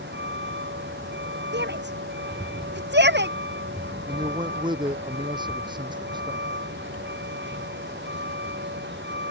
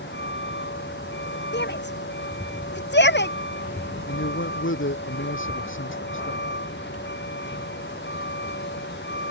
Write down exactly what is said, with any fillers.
Damn it! Damn it! And there went with it a massive eccentric step.